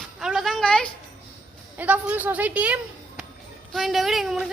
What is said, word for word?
அவ்வளோதான் गाइस, இதான் full society. So இந்த வீடியோ எங்கள் முடிஞ்சு